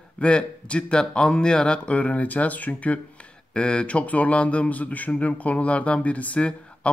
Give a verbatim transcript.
ve cidden anlayarak öğreneceğiz. Çünkü e, çok zorlandığımızı düşündüğüm konulardan birisi.